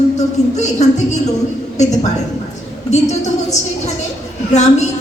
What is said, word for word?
কিন্তু এখান থেকেই লোন পেতে পারেন। দ্বিতীয়ত হচ্ছে এখানে গ্রামীণ